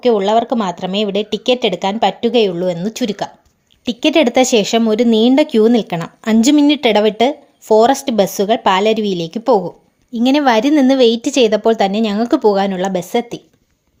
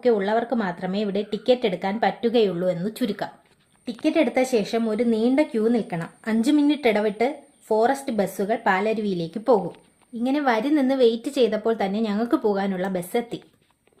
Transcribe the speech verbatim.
ഒക്കെ ഉള്ളവർക്ക് മാത്രമേ ഇവിടെ ടിക്കറ്റ് എടുക്കാൻ പറ്റുകയുള്ളൂ എന്ന് ചുരുക്കം. ടിക്കറ്റ് എടുത്ത ശേഷം ഒരു നീണ്ട ക്യൂ നിൽക്കണം. അഞ്ച് മിനിറ്റ് ഇടവിട്ട് ഫോറസ്റ്റ് ബസ്സുകൾ പാലരുവിയിലേക്ക് പോകും. ഇങ്ങനെ വരി നിന്ന് വെയിറ്റ് ചെയ്തപ്പോൾ തന്നെ ഞങ്ങൾക്ക് പോകാനുള്ള ബസ് എത്തി.